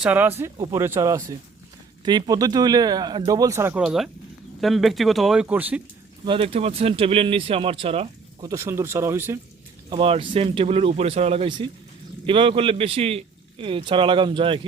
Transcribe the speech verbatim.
চারা আছে, উপরে চারা আছে। তো এই পদ্ধতি হইলে ডবল চারা করা যায়। তো আমি ব্যক্তিগতভাবেই করছি। আপনারা দেখতে পাচ্ছেন টেবিলের নিচে আমার চারা, কত সুন্দর চারা হয়েছে। আবার সেম টেবিলের উপরে চারা লাগাইছি। এভাবে করলে বেশি চারা লাগানো যায়।